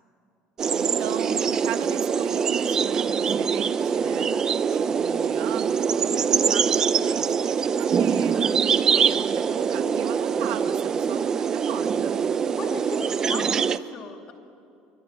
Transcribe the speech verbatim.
Então, cada vez que eu ia para esse jardim diferente, né, ano, eu perguntava exatamente que tipo de planta eu podia colocar, porque eu adorava, sabe, só uma planta enorme. Olha que legal isso!